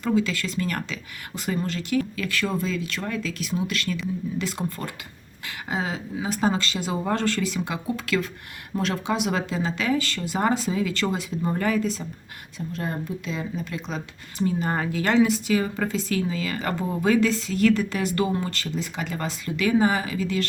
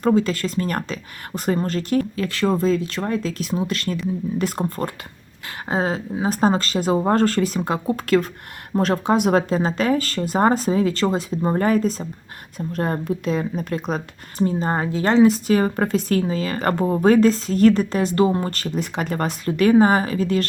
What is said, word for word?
Пробуйте щось міняти у своєму житті, якщо ви відчуваєте якийсь внутрішній дискомфорт. Наостанок ще зауважу, що вісімка кубків може вказувати на те, що зараз ви від чогось відмовляєтеся. Це може бути, наприклад, зміна діяльності професійної, або ви десь їдете з дому, чи близька для вас людина від'їжджає.